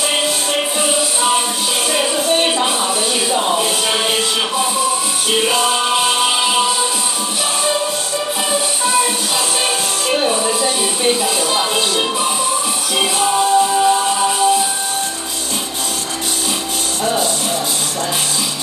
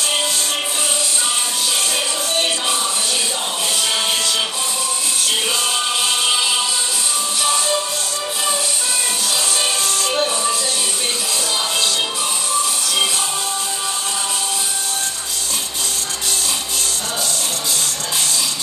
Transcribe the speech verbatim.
这是非常好的运动哦。对我们的身体非常有帮助。二二三。